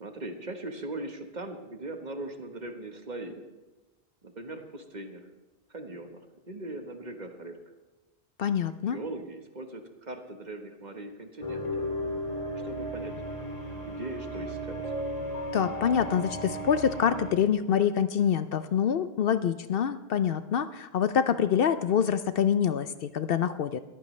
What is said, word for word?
Смотри, чаще всего ищут там, где обнаружены древние слои. Например, в пустынях, каньонах или на берегах рек. Понятно. Геологи используют карты древних морей и континентов, чтобы понять, где и что искать. Так, понятно, значит, используют карты древних морей и континентов. Ну, логично, понятно. А вот как определяют возраст окаменелости, когда находят?